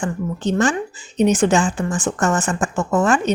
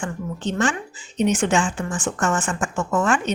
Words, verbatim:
pemukiman, ini sudah termasuk kawasan pertokoan.